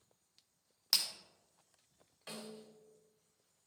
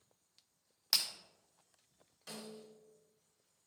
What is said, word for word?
(no speech)